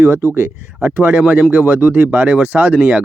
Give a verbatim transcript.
હતું કે અઠવાડિયામાં જેમ કે વધુથી ભારે વરસાદની આગાહી